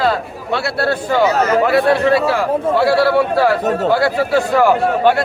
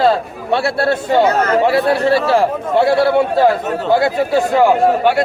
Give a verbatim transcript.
বাঘে তেরোশো বাঘে তেরোশো টাকা বাঘে তেরো পঞ্চাশ বাঘে চোদ্দশো বাঘে